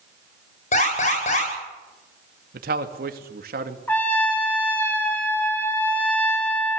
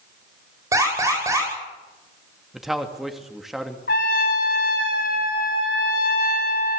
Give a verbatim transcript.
Metallic voices were shouting.